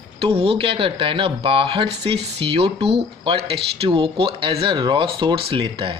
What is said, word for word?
तो वो क्या करता है ना, बाहर से सी ओ टू और एच टू ओ को एज अ रॉ सोर्स लेता है,